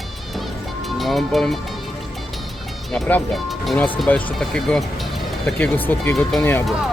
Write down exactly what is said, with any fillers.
No powiem, naprawdę, u nas chyba jeszcze takiego, takiego słodkiego to nie jadłem.